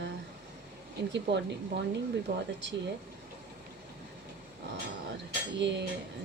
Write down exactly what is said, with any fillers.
इनकी bonding bonding भी बहुत अच्छी है। और ये